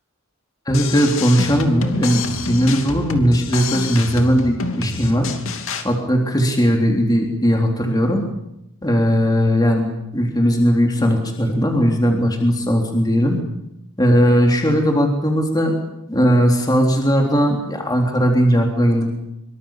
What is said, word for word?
Evet, evet, konuşalım. Ben dinlemez olur muyum? Neşet Ertaş ne zaman gitmişliğim var. Hatta Kırşehir'de idi diye hatırlıyorum. Ee, yani ülkemizin de büyük sanatçılarından. O yüzden başımız sağ olsun diyelim. Ee, şöyle de baktığımızda e, sazcılardan ya Ankara deyince akla gelir.